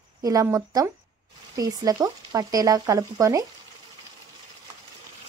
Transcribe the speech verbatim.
ఇలా మొత్తం పీస్లకు పట్టేలా కలుపుకొని